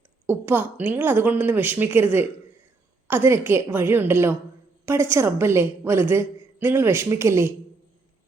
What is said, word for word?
ഉപ്പ, നിങ്ങൾ അതുകൊണ്ടൊന്നും വിഷമിക്കരുത്. അതിനൊക്കെ വഴിയുണ്ടല്ലോ. പടച്ച റബ്ബല്ലേ വലുത്, നിങ്ങൾ വിഷമിക്കല്ലേ.